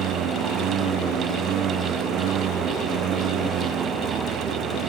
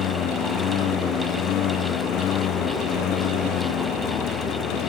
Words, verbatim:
(no speech)